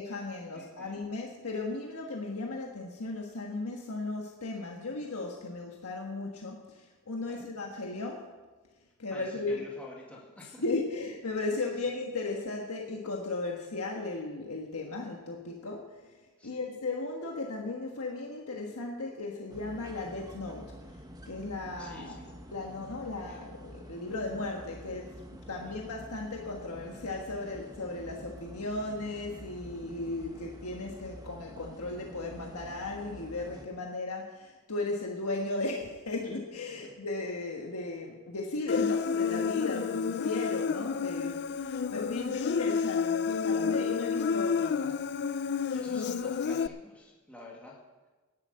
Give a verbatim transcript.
dejan en los animes, pero a mí lo que me llama la atención los animes son los temas. Yo vi dos que me gustaron mucho. Uno es Evangelion, que ah, es mi anime favorito. Sí, me pareció bien interesante y controversial el, el tema, el tópico. Y el segundo que también me fue bien interesante, que se llama la Death Note, que es la, la, no, no, la, el libro de muerte, que es también bastante controversial sobre, sobre las opiniones y que tienes que, con el control de poder matar a alguien y ver de qué manera tú eres el dueño de, de, de, de, sí, de, ¿no? de la vida, de tu cielo, ¿no? De, de bien interesante, de ahí no he visto otro. Esos son los clásicos, la verdad.